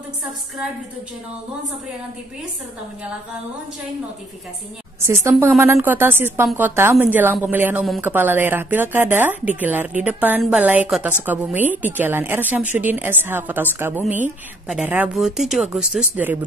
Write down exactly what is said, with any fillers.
Untuk subscribe YouTube channel Nuansa Priangan T V serta menyalakan lonceng notifikasinya. Sistem pengamanan kota Sispam Kota menjelang pemilihan umum kepala daerah Pilkada digelar di depan Balai Kota Sukabumi di Jalan R Syamsuddin S H Kota Sukabumi pada Rabu tujuh Agustus dua ribu dua puluh.